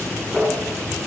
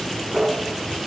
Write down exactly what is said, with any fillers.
(no speech)